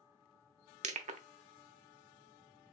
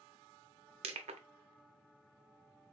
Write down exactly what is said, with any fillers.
(no speech)